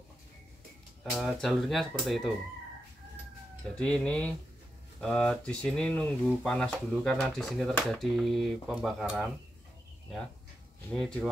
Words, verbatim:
uh, jalurnya seperti itu. Jadi ini uh, di sini nunggu panas dulu karena di sini terjadi pembakaran ya. Ini di